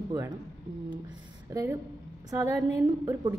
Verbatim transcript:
ഉപ്പ് വേണം. അതായത് സാധാരണയും ഒരു പൊടി